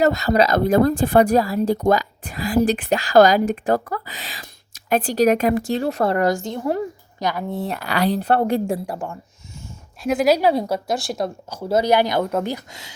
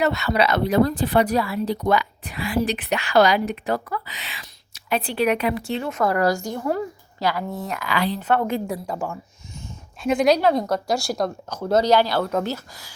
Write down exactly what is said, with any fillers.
وحمراء قوي. لو انت فاضية عندك وقت عندك صحة وعندك طاقة هاتي كده كام كيلو فرزيهم، يعني هينفعوا جدا. طبعا احنا في العيد ما بنكترش طب خضار يعني او طبيخ،